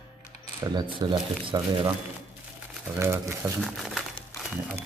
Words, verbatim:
ثلاث سلاحف صغيرة صغيرة الحجم.